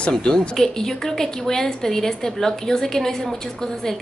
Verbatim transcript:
I'm doing. Okay, yo creo que aquí voy a despedir este vlog. Yo sé que no hice muchas cosas del